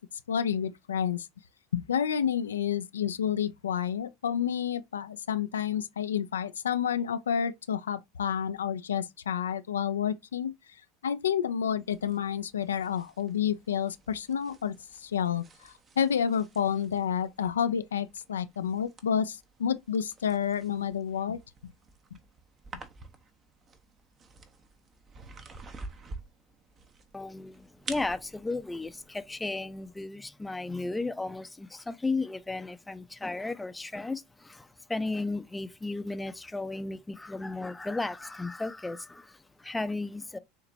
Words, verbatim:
exploring with friends. Gardening is usually quiet for me, but sometimes I invite someone over to help plant or just chat while working. I think the mood determines whether a hobby feels personal or social. Have you ever found that a hobby acts like a mood boost, mood booster no matter what? Um, yeah, absolutely. Sketching boosts my mood almost instantly, even if I'm tired or stressed. Spending a few minutes drawing make me feel more relaxed and focused. Hobbies